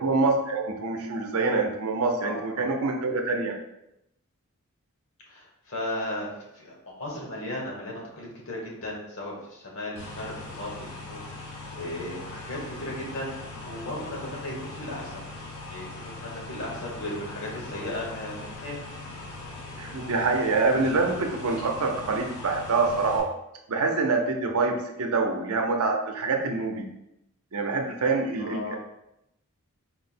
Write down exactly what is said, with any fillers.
انتم مصري، انتم مش مش زينا، انتم من مصر، يعني انتم كأنكم من دولة تانية. ف ف مصر مليانة، مليانة تقاليد كتيرة جدًا، سواء في الشمال، في الشرق، في الغرب، في الجنوب، آآ حاجات كتيرة جدًا، وبرضه نتمنى يكون في الأحسن، يعني نتمنى في الأحسن و والحاجات السيئة ن نتناها. دي حقيقة، يعني أنا بالنسبة لي ممكن تكون أكتر تقاليد باحبها الصراحة، باحس إنها بتدّي vibes كده وليها متعة، الحاجات النوبي، يعني باحب فاهم ال ال آه.